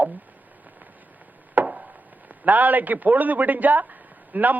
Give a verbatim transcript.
நாளைக்கு பொழுது விடிஞ்சா நம்ம